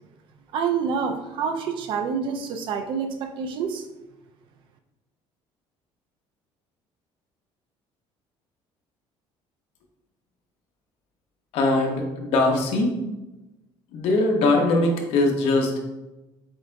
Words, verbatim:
I love how she challenges societal expectations. And Darcy, their dynamic is just